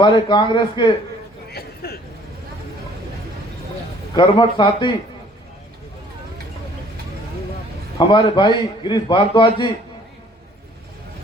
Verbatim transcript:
हमारे कांग्रेस के कर्मठ साथी हमारे भाई गिरीश भारद्वाज जी